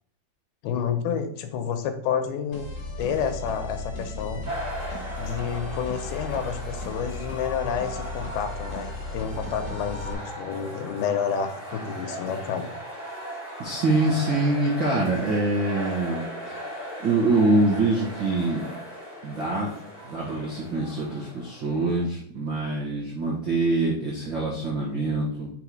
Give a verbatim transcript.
Tem muito, tipo, você pode ter essa, essa questão de conhecer novas pessoas e melhorar esse contato, né? Ter um contato mais íntimo e melhorar tudo isso, né, cara? Sim, sim, e cara, é, eu, eu vejo que dá, dá para você conhecer outras pessoas, mas manter esse relacionamento